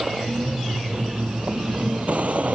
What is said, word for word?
(no speech)